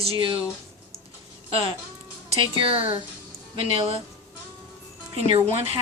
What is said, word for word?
you uh, take your vanilla and your one half